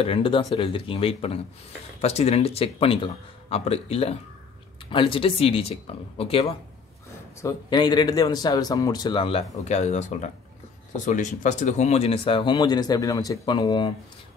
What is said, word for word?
ரெண்டு தான் sir எழுதிருக்கீங்க, wait பண்ணுங்கள், ஃபஸ்ட்டு இது ரெண்டு செக் பண்ணிக்கலாம், அப்புறம் இல்லை அழிச்சிட்டு சிடி செக் பண்ணலாம். ஓகேவா? ஸோ ஏன்னா இது ரெண்டுலேயே வந்துச்சுன்னா அவர் சம் முடிச்சிடலாம்ல. ஓகே, அதுதான் சொல்கிறேன். ஸோ சொல்யூஷன் ஃபஸ்ட் இது ஹோமோஜினிஸாக ஹோமோஜினிஸாக எப்படி நம்ம செக் பண்ணுவோம்?